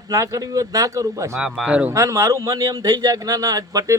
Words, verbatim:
ના કરવી હોય ના કરું પાછી અને મારું મન એમ થઈ જાય કે ના ના પટેલ